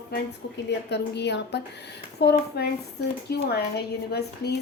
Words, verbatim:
Friends को clear करूँगी यहाँ पर। फोर ऑफ वेंट्स क्यों आया है यूनिवर्स, प्लीज़